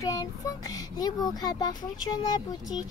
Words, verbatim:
旋风，离不开暴风圈来不及。